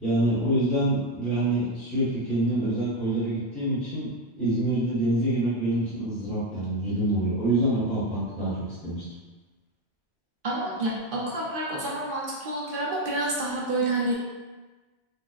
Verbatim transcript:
Yani o yüzden ve hani sürekli kendim özel koylara gittiğim için İzmir'de denize girmek benim için ızdırap yani zulüm oluyor. O yüzden Aquapark'ı daha çok istemiştim. Ama ya aquapark o zaman mantıklı olabilir ama biraz daha böyle hani